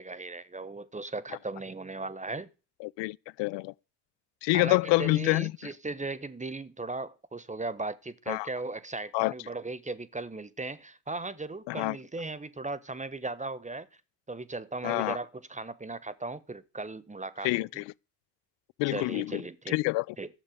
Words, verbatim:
रहेगा ही रहेगा, वो तो उसका खत्म नहीं होने वाला है। ठीक है, तब कल मिलते हैं। इस चीज से जो है कि दिल थोड़ा खुश हो गया बातचीत करके, वो एक्साइटमेंट भी बढ़ गई कि अभी कल मिलते हैं। हाँ हाँ जरूर कल मिलते हैं, अभी थोड़ा समय भी ज्यादा हो गया है, तो अभी चलता हूँ मैं भी जरा कुछ खाना पीना खाता हूँ, फिर कल मुलाकात। ठीक है ठीक है, बिल्कुल बिल्कुल, ठीक है।